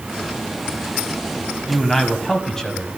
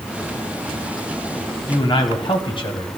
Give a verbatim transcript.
You and I will help each other.